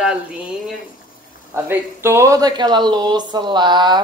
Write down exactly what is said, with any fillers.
galinha, lavei toda aquela louça lá.